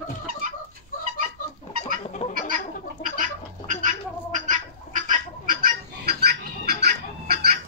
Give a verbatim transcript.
(no speech)